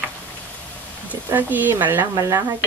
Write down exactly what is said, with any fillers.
이제 떡이 말랑말랑하게